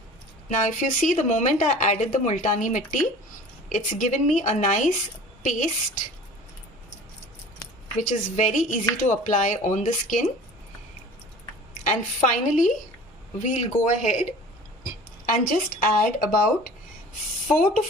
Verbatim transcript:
Now if you see, the moment I added the Multani Mitti, it's given me a nice paste which is very easy to apply on the skin. And finally we'll go ahead and just add about four to